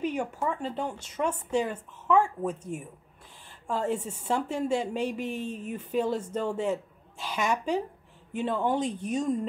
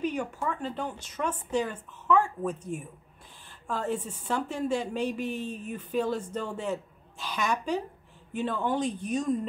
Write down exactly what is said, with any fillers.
maybe your partner don't trust their heart with you. Uh, is it something that maybe you feel as though that happened? You know, only you know.